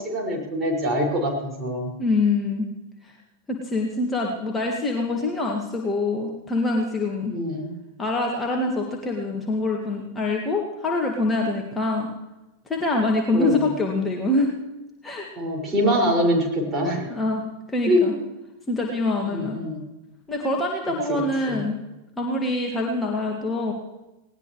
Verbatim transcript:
시간을 보낼지 알 것 같아서. 음. 그치. 진짜 뭐 날씨 이런 거 신경 안 쓰고 당장 지금 음, 알아, 알아내서 어떻게든 정보를 본- 알고 하루를 보내야 되니까 최대한 많이 걷는 수밖에 그러게. 없는데 이거는. 어, 비만 안 오면 좋겠다. 아, 그니까. 진짜 비만 안 음, 오면. 음. 근데 걸어 다니다 그치, 보면은 그치. 아무리 다른 나라여도